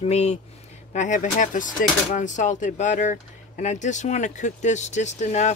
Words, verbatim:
me. I have a half a stick of unsalted butter, and I just want to cook this just enough